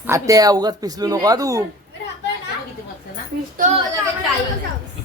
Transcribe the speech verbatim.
आत्या उगाच पिसलू नको तू.